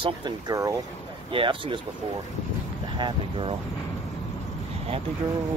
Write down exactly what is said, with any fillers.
something girl. Yeah, I've seen this before. The happy girl. Happy girl.